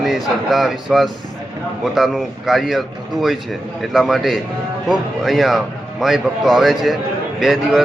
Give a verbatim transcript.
શ્રદ્ધા વિશ્વાસ પોતાનું કાર્ય થતું હોય છે, એટલા માટે ખૂબ અહીંયા માઈ ભક્તો આવે છે. બે દિવસ